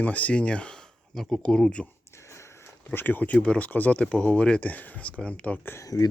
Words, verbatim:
Насіння на кукурудзу. Трошки хотів би розказати, поговорити, скажімо так, від